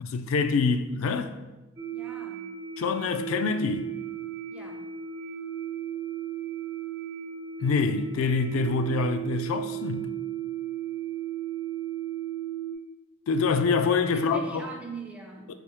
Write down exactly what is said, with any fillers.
Also Teddy, hä? Ja. John F. Kennedy? Ja. Nee, der, der wurde ja erschossen. Du, du hast mich ja vorhin gefragt.